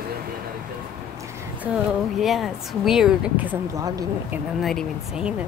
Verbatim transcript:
So yeah, it's weird because I'm vlogging and I'm not even saying that.